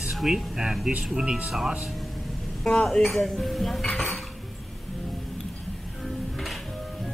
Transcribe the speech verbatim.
Squid and this uni sauce. Not even. Yeah.